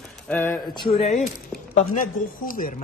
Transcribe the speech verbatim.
Çörəyi, bax nə qoxu vermə.